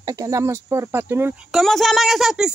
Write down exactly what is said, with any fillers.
Aquí andamos por Patulul. ¿Cómo se llaman esas piscinas?